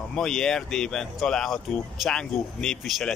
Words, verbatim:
A mai Erdélyben található Csángó népviselet